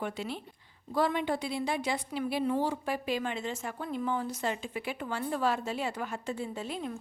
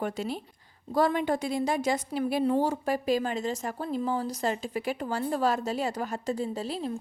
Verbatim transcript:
ಒಪ್ಕೊಳ್ತೀನಿ. Government ವತಿಯಿಂದ just ನಿಮಗೆ ನೂರು ರೂಪಾಯಿ ಪೇ ಮಾಡಿದರೆ ಸಾಕು, ನಿಮ್ಮ ಒಂದು ಸರ್ಟಿಫಿಕೇಟ್ ಒಂದು ವಾರದಲ್ಲಿ ಅಥವಾ ಹತ್ತು ದಿನದಲ್ಲಿ ನಿಮ್ಮ